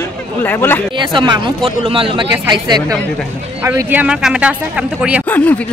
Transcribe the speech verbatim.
ওলাই বলা এই সব মানুহ ক'ত ওলমা ওলমাকে চাইছে একদম আৰু এতিয়া আমাৰ কাম এটা আছে কামটো কৰি